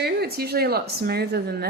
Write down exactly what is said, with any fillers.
It's usually a lot smoother than this.